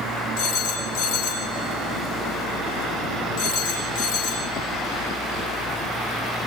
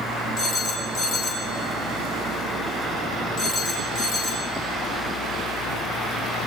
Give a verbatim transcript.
(no speech)